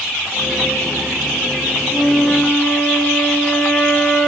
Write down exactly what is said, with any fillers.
(no speech)